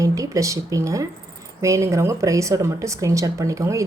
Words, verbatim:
Ninety plus shipping. வேணுங்கிறவங்க ப்ரைஸோட மட்டும் screenshot பண்ணிக்கோங்க.